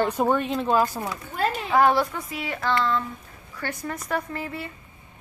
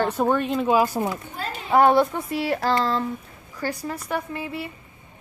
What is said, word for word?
Alright, so where are you gonna go, Allison? Look. Uh, let's go see um Christmas stuff maybe.